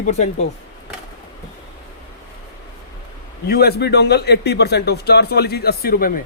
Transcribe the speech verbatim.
Percent of, USB dongle अस्सी percent of, चार सौ वाली चीज अस्सी रुपए में।